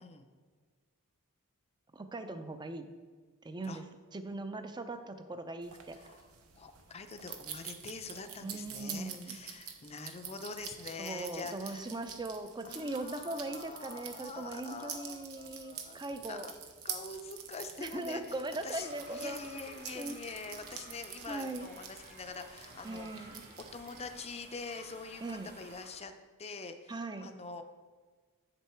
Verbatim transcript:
北海道の方がいいって言うんです。あ、自分の生まれ育ったところがいいって。北海道で生まれて育ったんうですね。ん。なるほどですね。じそう、ゃどうしましょう。こっちに呼んだ方がいいですかね。それとも遠距離介あ、なんか護。難しい。でもね、ごめんなさいね、私、いえいえいえいえ、私ね、今はい。のお話聞きながら、あうの、ん。お友達でそういう方がいらっしゃって、はい。あの、